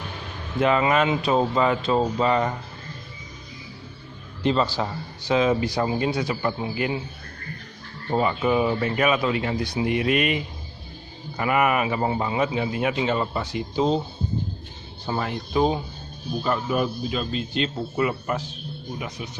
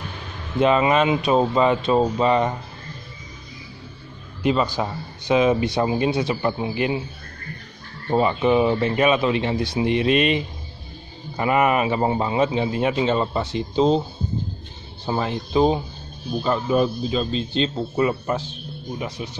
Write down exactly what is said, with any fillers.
Jangan coba-coba dipaksa. Sebisa mungkin, secepat mungkin bawa ke bengkel atau diganti sendiri, karena gampang banget gantinya. Tinggal lepas itu sama itu, buka dua, dua biji, pukul, lepas, udah selesai.